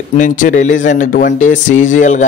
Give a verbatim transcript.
నుంచి రిలీజ్ అయినటువంటి సీజీఎల్